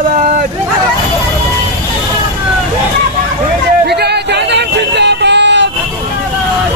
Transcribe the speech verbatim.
जिंदाबाद।